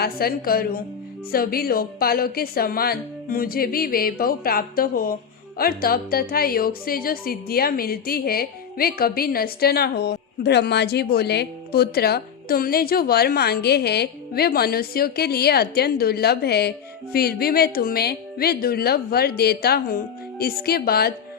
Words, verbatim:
शासन करूं, सभी लोकपालों के समान मुझे भी वैभव प्राप्त हो और तप तथा योग से जो सिद्धियां मिलती है वे कभी नष्ट न हो। ब्रह्मा जी बोले, पुत्र, तुमने जो वर मांगे हैं वे मनुष्यों के लिए अत्यंत दुर्लभ है, फिर भी मैं तुम्हें वे दुर्लभ वर देता हूँ। इसके बाद